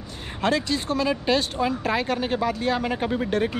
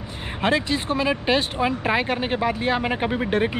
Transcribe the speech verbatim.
हर एक चीज़ को मैंने टेस्ट एंड ट्राई करने के बाद लिया। मैंने कभी भी डायरेक्टली